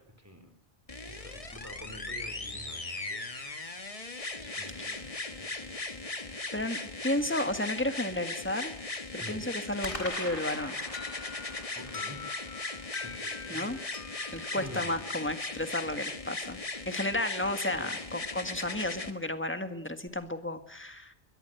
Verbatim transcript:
Oke. Sebentar komentar lagi Pero pienso, o sea, no quiero generalizar, pero pienso que es algo propio del varón. ¿No? Les cuesta más como expresar lo que les pasa. En general, ¿no? O sea, con, con sus amigos, es como que los varones entre sí tampoco